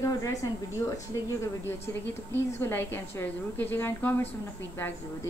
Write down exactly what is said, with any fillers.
Dress and video अच्छी लगी, अगर वीडियो अच्छी लगी तो प्लीज़ इसको लाइक एंड शेयर ज़रूर कीजिएगा एंड कमेंट्स में अपना फीडबैक जरूर दीजिएगा।